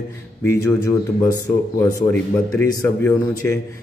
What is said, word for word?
बीजो जूथ बसो सॉरी बत्रीस सभ्योनुं छे।